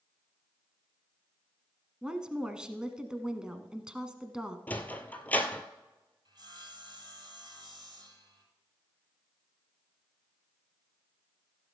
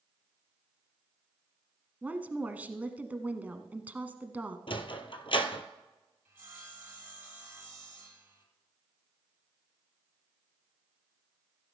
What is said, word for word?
Once more she lifted the window and tossed the dog back.